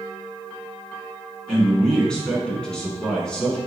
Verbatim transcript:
And when we expected to supply such